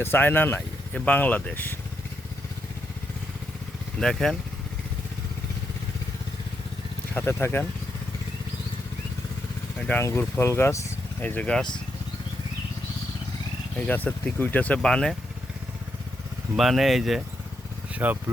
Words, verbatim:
China নাই, এ বাংলাদেশ। দেখেন, সাথে থাকেন। এটা আঙ্গুর ফল গাছ, এই যে গাছ, এই গাছের থেকে উঠেছে বানে বানে এই যে সব